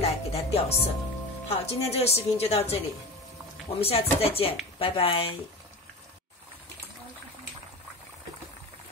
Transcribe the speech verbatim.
来给它掉色。好，今天这个视频就到这里，我们下次再见，拜拜。